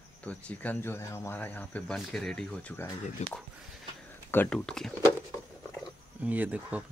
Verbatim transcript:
तो चिकन जो है हमारा यहाँ पे बन के रेडी हो चुका है। ये देखो कट उठ के, ये देखो